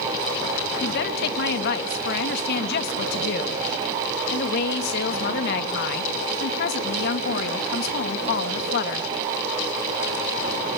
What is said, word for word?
You'd better take my advice, for I understand just what to do. And away sails Mother Magpie, and presently young Oriole comes home all in a flutter.